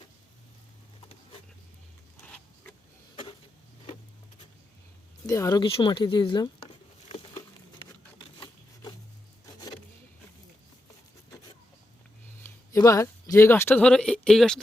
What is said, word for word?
দিয়ে আরও কিছু মাটি দিয়ে দিলাম। এবার যে গাছটা ধরো এই গাছটা